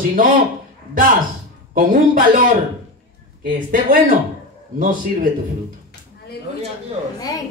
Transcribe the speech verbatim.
Si no das con un valor que esté bueno, no sirve tu fruto. Aleluya.